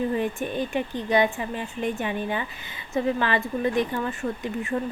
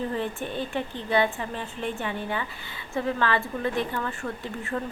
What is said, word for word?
হয়েছে। এটা কি গাছ আমি আসলে জানি না, তবে মাছগুলো দেখে আমার সত্যি ভীষণ